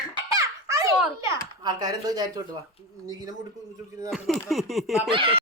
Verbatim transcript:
ആൾക്കാരെന്തോ വിചാരിച്ചോട്ട് വാ.